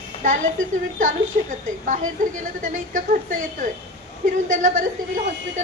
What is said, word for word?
Dialysis unit चालूच शकत नाही. बाहेर जर गेलं तर त्यांना इतका खर्च येतोय, फिरून त्यांना बरेच सिव्हिल हॉस्पिटल